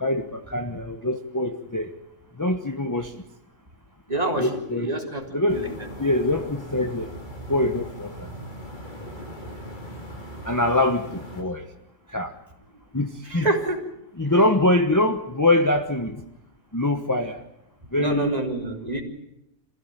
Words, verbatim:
buy the Bacana, just pour it there. Don't even wash it. They don't wash Just it. pour They it. just have to They're put it like that. yeah, just put inside there, pour enough water, and allow it to boil. Calm. With heat. You don't boil. They don't boil that thing with low fire. No, no, Very no, no, no. You need,